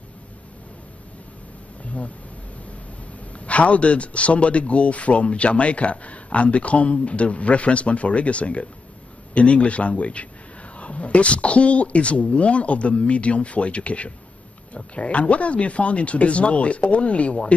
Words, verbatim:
Uh-huh. How did somebody go from Jamaica and become the reference point for reggae singing in English language? Uh-huh. A school is one of the medium for education. Okay. And what has been found in today's world... It's not the only one.